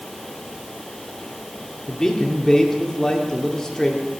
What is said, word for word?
The beacon, bathed with light, the little straight